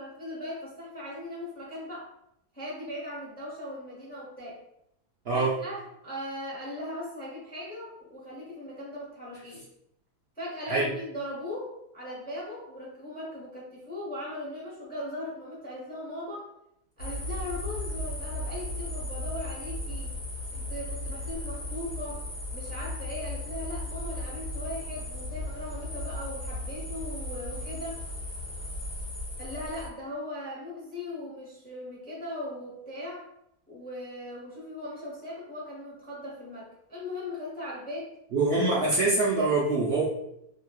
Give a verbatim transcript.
فضل بقى يتفسحوا عايزين يناموا في مكان بقى هادي بعيد عن الدوشه والمدينه وبتاع. اه فجاه آه قال لها بس هجيب حاجه وخليكي في المكان ده ما تتحركيش. فجاه حلو. لقيت ضربوه على دماغه وركبوه مركب وكتفوه وعملوا نمش. وجا ظهرت مامتها قالت لها ماما، قالت لها انا كنت انا بقالي كتير كنت بدور عليكي، كنت كنت بحسب مخطوفه مش عارفه ايه. قالت لها لا ماما انا قابلت واحد وزي ما انا مامتها بقى وحبيته وكده. قال لها لا ده هو مؤذي ومش كده وبتاع وشوفي هو مشى وسابك وهو كان متخدر في المركب. المهم خدتها على البيت وهم اساسا ضربوه.